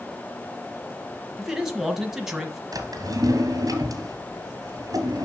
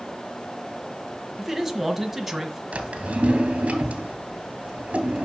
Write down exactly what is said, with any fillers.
If it is wanted to drink